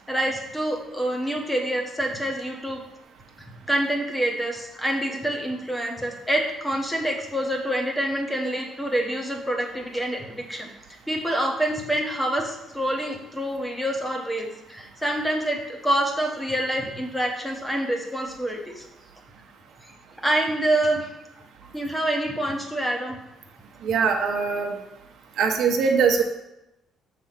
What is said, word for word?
rise to uh, new careers such as YouTube, content creators, and digital influencers. Yet, constant exposure to entertainment can lead to reduced productivity and addiction. People often spend hours scrolling through videos or reels, sometimes at cost of real life interactions and responsibilities. And uh, you have any points to add on? Yeah, uh, as you said, the